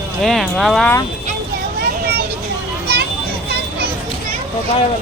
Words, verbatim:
હે વાહ વાહ તો કાંઈ